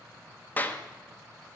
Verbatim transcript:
(no speech)